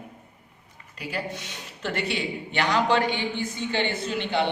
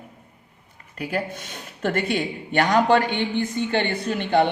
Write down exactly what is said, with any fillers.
ठीक है। तो देखिए यहाँ पर ए बी सी का रेशियो निकालना